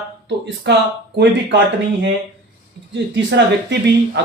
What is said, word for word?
तो इसका कोई भी काट नहीं है। तीसरा व्यक्ति भी